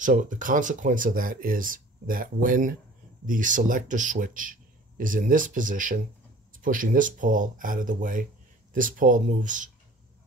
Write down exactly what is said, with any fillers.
So the consequence of that is that when the selector switch is in this position, it's pushing this pole out of the way, this pole moves